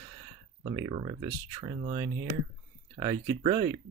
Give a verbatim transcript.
Let me remove this trend line here. Uh, you could really